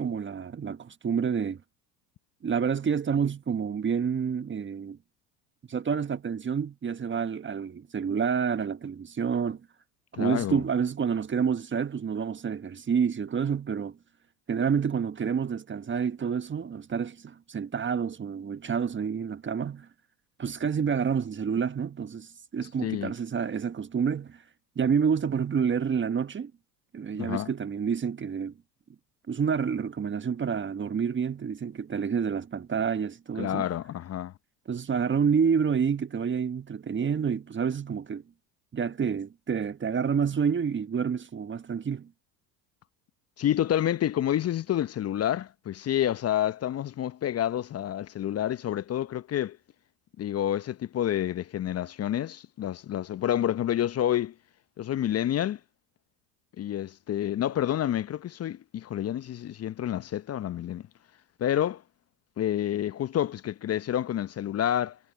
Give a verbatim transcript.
como la, la costumbre de, la verdad es que ya estamos como bien, eh, o sea, toda nuestra atención ya se va al, al celular, a la televisión. Como dices tú, a Claro, veces cuando nos queremos distraer, pues nos vamos a hacer ejercicio, todo eso, pero generalmente cuando queremos descansar y todo eso, o estar sentados o, o echados ahí en la cama, pues casi siempre agarramos el celular, ¿no? Entonces es como sí, quitarse esa, esa costumbre. Y a mí me gusta, por ejemplo, leer en la noche. Eh, ya ves que ajá, también dicen que, pues una re- recomendación para dormir bien, te dicen que te alejes de las pantallas y todo eso. claro, ajá, Entonces, agarra un libro ahí que te vaya ahí entreteniendo y pues a veces como que ya te, te, te agarra más sueño y, y duermes como más tranquilo. sí, totalmente. Y como dices esto del celular, pues sí, o sea, estamos muy pegados a- al celular y sobre todo creo que, digo, ese tipo de, de generaciones, las, las, por por ejemplo, yo soy, yo soy millennial y este, no, perdóname, creo que soy, híjole, ya ni sé si, si entro en la Z o en la millennial, pero eh, justo pues que crecieron con el celular.